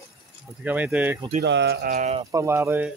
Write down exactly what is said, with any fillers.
praticamente continua a parlare